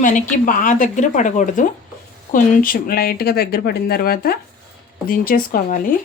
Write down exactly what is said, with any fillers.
మనకి బాగా దగ్గర పడకూడదు, కొంచెం లైట్గా దగ్గర పడిన తర్వాత దించేసుకోవాలి.